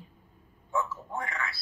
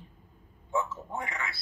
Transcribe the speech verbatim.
Welcome.